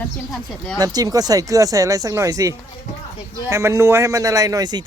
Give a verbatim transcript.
น้ำจิ้มทำเสร็จแล้วน้ำจิ้มก็ใส่เกลือใส่อะไรสักหน่อยสิให้มันนัวให้มันอะไรหน่อยสิ